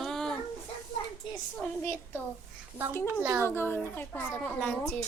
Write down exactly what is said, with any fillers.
Ah. Sa plantis on dito. Bang flower. Sa plantis.